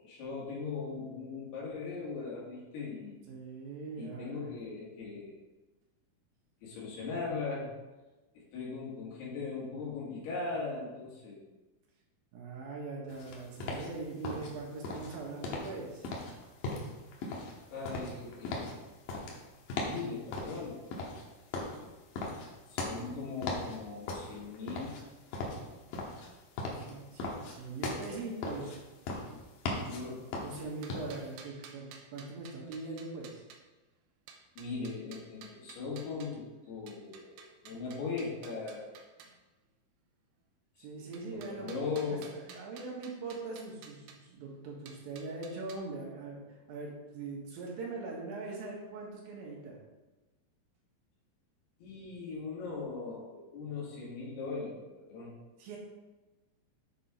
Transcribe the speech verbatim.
Yo tengo un par de deudas, ¿viste? Y, Sí, y tengo ay. que, que- que solucionarlas. Estoy con, con gente un poco complicada, entonces, Ah, ya, ya, ya. Sí, ¿y de cuánto estamos hablando, pues? ay, eh, dime, perdón, son como, como cien mil. Cien mil pesitos Yo, o cien mil dólares. ¿qué- cu- ¿Cuánto me están pidiendo, pues? mire, em- empezó con, con una apuesta, Sí, sí, sí, bueno, pues, pues, logró, a mí no me importa sus, sus- sus- lo, lo que usted haya hecho, hombre. A, a- a ver, sí, suéltemela de una vez a ver cuántos que necesita. y uno, unos cien mil dólares, patrón.